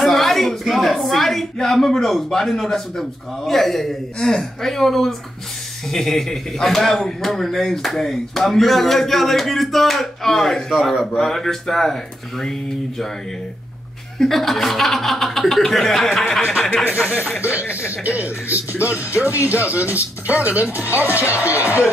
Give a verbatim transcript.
Karate? Karate? Yeah, I remember those, but I didn't know that's what that was called. Yeah, yeah, yeah, yeah. How you don't know what it's called? I'm bad with remembering names of things. I remember yeah, let's go, let's get it started. All right, start it up, bro. I understand. Green Giant. This is the Dirty Dozen's Tournament of Champions.